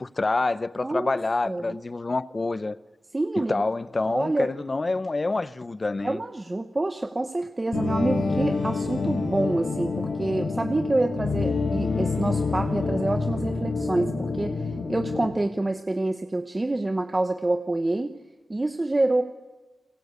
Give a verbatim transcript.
por trás, é para trabalhar, é para Nossa. desenvolver uma coisa Sim, e amigo. tal, então, Olha, querendo ou não, é um é uma ajuda, é né. uma aju poxa, com certeza, meu amigo, que assunto bom, assim, porque eu sabia que eu ia trazer e esse nosso papo ia trazer ótimas reflexões, porque eu te contei aqui uma experiência que eu tive de uma causa que eu apoiei, e isso gerou